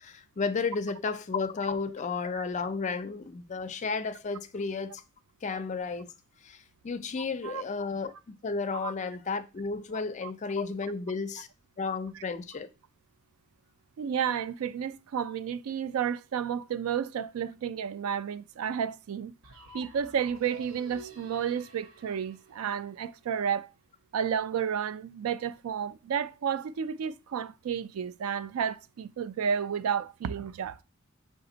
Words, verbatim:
Whether it is a tough workout or a long run, the shared efforts creates camerized. You cheer uh, each other on, and that mutual encouragement builds strong friendship. Yeah, and fitness communities are some of the most uplifting environments I have seen. People celebrate even the smallest victories, an extra rep, a longer run, better form. That positivity is contagious and helps people grow without feeling judged.